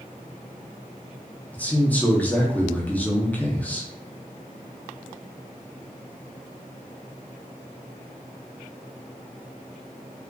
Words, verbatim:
It seemed so exactly like his own case.